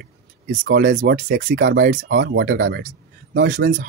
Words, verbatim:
is called as what? Sexy carbides or water carbides. Now students,